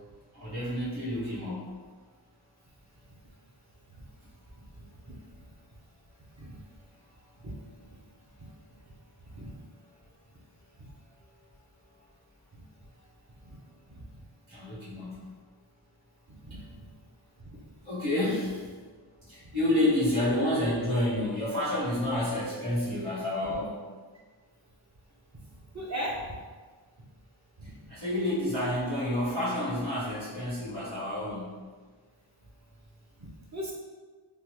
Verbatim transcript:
I'll definitely look him up. I'll look him up. Okay. You ladies, you are the ones enjoying. Oh. Your fashion is not as expensive as our. I said you ladies are enjoying. Your fashion is not as expensive as our own.